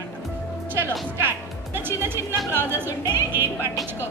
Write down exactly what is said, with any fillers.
చలో స్టార్ట్. చిన్న చిన్న క్లాజెస్ ఉంటే ఏం పట్టించుకో.